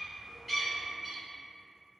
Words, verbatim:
(no speech)